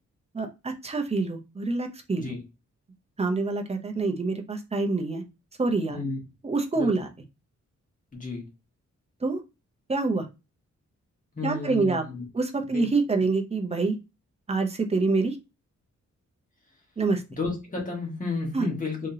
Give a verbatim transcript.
अ, अच्छा फ़ील हो, relax feel हो। जी। सामने वाला कहता है नहीं जी मेरे पास टाइम नहीं है, सॉरी यार, हुँ, उसको बुला बिल्कुल। ले। जी। तो क्या हुआ? क्या करेंगे आप? हुँ, उस वक़्त बिल यही करेंगे कि भई आज से तेरी मेरी नमस्ते। दोस्ती खत्म हुँ, हाँ, हुँ, बिल्कुल।